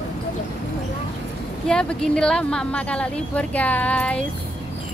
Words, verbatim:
Ya beginilah mama kalau libur guys.